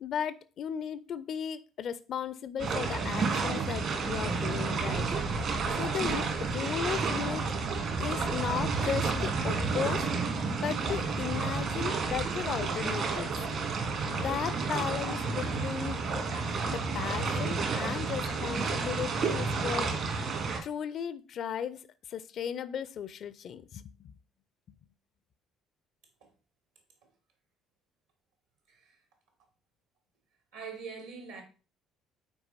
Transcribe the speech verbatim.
but you need to be responsible for the actions that you are doing, right? So the y- role of youth is not just to oppose, but to imagine better alternatives. That balance between the passion and responsibility is what truly drives sustainable social change. I really like